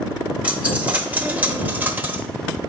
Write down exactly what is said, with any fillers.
(no speech)